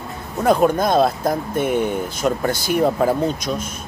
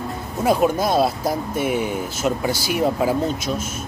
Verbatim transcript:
Una jornada bastante sorpresiva para muchos,